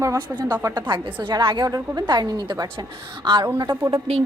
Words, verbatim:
মাস পর্যন্ত অফারটা থাকবে। সো যারা আগে অর্ডার করবেন তারা নিয়ে নিতে পারছেন। আর অন্যটা পুরোটা প্রিন্ট